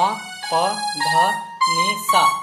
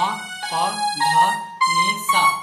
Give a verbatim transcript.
प ध नि सा।